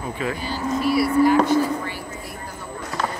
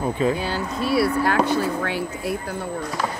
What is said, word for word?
Okay. And he is actually ranked eighth in the world.